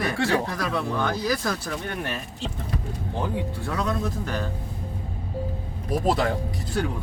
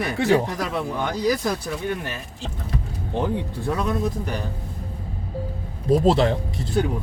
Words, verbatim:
네, 그죠? 페달 밟으면 아, 이 S처럼 이랬네. 어, 이게 더 잘 나가는 것 같은데. 뭐보다요? 기준? 쓰리보다.